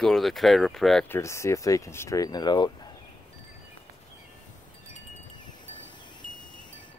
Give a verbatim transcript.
go to the chiropractor to see if they can straighten it out.